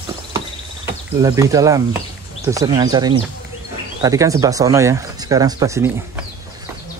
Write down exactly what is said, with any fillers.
lebih dalam dusun Ngancar ini. Tadi kan sebelah sono ya, sekarang sebelah sini.